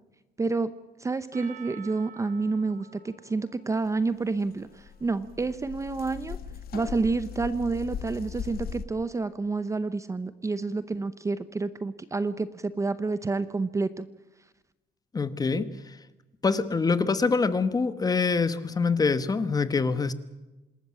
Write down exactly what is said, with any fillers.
Pero, ¿sabes qué es lo que yo a mí no me gusta? Que siento que cada año, por ejemplo, no, este nuevo año va a salir tal modelo, tal, entonces siento que todo se va como desvalorizando y eso es lo que no quiero, quiero como que algo que se pueda aprovechar al completo. Ok. Pasa- lo que pasa con la compu es justamente eso, de que vos